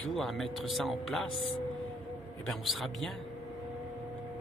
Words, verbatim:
à mettre ça en place, eh bien on sera bien.